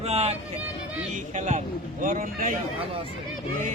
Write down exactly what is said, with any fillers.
এই খেলার বরণটাই ভালো আছে।